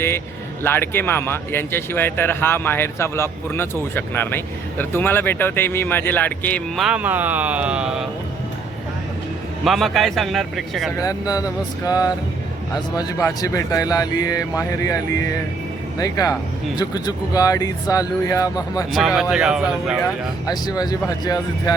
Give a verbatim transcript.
ते लाडके मामा यांच्याशिवाय तर हा माहेरचा व्लॉग पूर्णच होऊ शकणार नाही. तर तुम्हाला भेटवते मी माझे लाडके मामा. मामा काय सांगणार प्रेक्षकांना? सगळ्यांना नमस्कार. आज माझी भाची भेटायला आली आहे, माहेरी आली आहे नाही का. जुक जुक गाडी चालू ह्या मामाच्या गावाला जाऊया अशी माझी भाची आज इथे